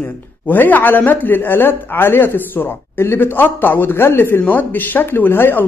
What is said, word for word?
وهي علامات للآلات عالية السرعة اللي بتقطع وتغلف المواد بالشكل والهيئة